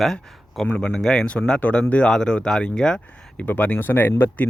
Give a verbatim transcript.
Comment பண்ணுங்கள். என்ன சொன்னால் தொடர்ந்து ஆதரவு தாரீங்க. இப்போ பார்த்தீங்க சொன்னால் எண்பத்தி